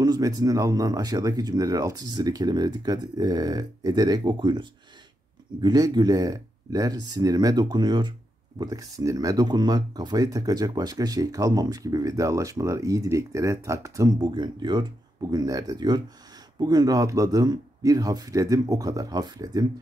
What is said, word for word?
Okuduğunuz metinden alınan aşağıdaki cümleleri altı çizili kelimelere dikkat e, ederek okuyunuz. Güle güleler sinirime dokunuyor. Buradaki sinirime dokunmak, kafayı takacak başka şey kalmamış gibi vedalaşmalar, iyi dileklere taktım bugün diyor. Bugünlerde diyor. Bugün rahatladım, bir hafifledim, o kadar hafifledim.